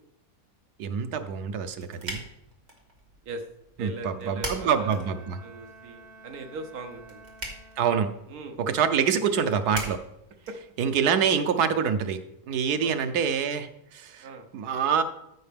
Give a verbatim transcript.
ఎంత బావుంటదసలకది. Yes. 'Jailer Jailer అబ్బబ్బబ్బబ్బబ్బబ్బా! చూసి' అని ఏదో సాంగ్ ఉంటుంది. అవును. హ్మ్. ఒక చోట లెగిసి కూర్చుంటది ఆ పాటలో. ఇంకిలానే ఇంకో పాట కూడా ఉంటది. ఏది అనంటే ఆ! మా